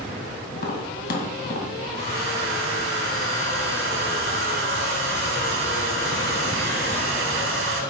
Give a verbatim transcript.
(no speech)